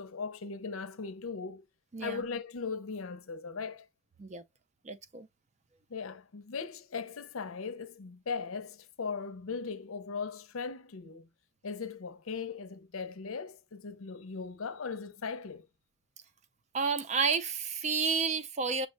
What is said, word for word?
of option you can ask me too. I Yeah. would like to know the answers, all right? Yep. Let's go. Yeah. Which exercise is best for building overall strength to you? Is it walking? Is it deadlifts? Is it lo- yoga? Or is it cycling? Um, I feel for your